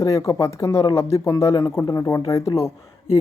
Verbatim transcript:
ఈ యొక్క పథకం ద్వారా లబ్ధి పొందాలి అనుకుంటున్నటువంటి రైతులు ఈ